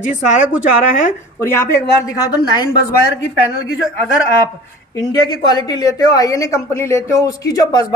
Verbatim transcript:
जी सारा कुछ आ रहा है। और यहाँ पे एक बार दिखा दो नाइन बस वायर की पैनल की, जो अगर आप इंडिया की क्वालिटी लेते हो, आई एन ए कंपनी लेते हो, उसकी जो बस